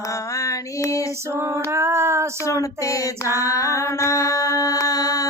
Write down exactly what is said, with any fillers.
कहानी सुन सुनते जाना।